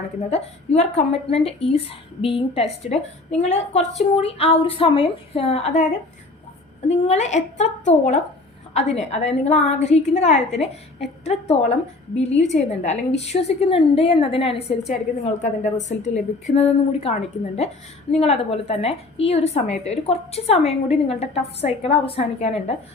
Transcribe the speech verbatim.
കാണിക്കുന്നത് your commitment is being tested. നിങ്ങൾ കുറച്ചും കൂടി ആ ഒരു സമയം, അതായത് നിങ്ങൾ എത്രത്തോളം അതിന്, അതായത് നിങ്ങൾ ആഗ്രഹിക്കുന്ന കാര്യത്തിന് എത്രത്തോളം ബിലീവ് ചെയ്യുന്നുണ്ട് അല്ലെങ്കിൽ വിശ്വസിക്കുന്നുണ്ട് എന്നതിനനുസരിച്ചായിരിക്കും നിങ്ങൾക്ക് അതിൻ്റെ റിസൾട്ട് ലഭിക്കുന്നതെന്നും കൂടി കാണിക്കുന്നുണ്ട്. നിങ്ങൾ അതുപോലെ തന്നെ ഈ ഒരു സമയത്ത് ഒരു കുറച്ച് സമയം കൂടി നിങ്ങളുടെ ടഫ് സൈക്കിൾ അവസാനിക്കാനുണ്ട്.